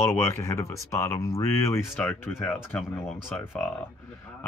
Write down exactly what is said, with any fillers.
A lot of work ahead of us, but I'm really stoked with how it's coming along so far.